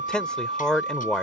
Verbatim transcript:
intensely hard and wiry.